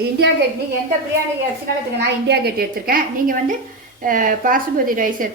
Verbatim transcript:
India gate நீங்கள் எந்த பிரியாணி அரிசினாலும் எடுத்துக்க. நான் இந்தியா கேட் எடுத்துருக்கேன். நீங்கள் வந்து பாசுமதி ரைஸ் எடுத்து